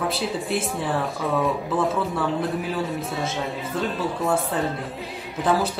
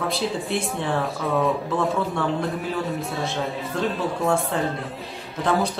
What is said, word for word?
Вообще эта песня была продана многомиллионными тиражами. Взрыв был колоссальный, потому что